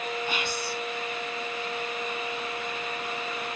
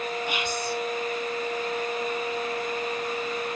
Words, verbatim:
Yes.